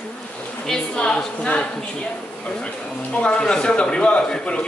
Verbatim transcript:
Es la una media. Póngame una celda privada que después lo